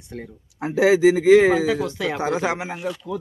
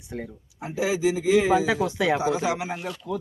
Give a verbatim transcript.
అంటే దీనికి పంటకు వస్తాయి సామాన్యంగా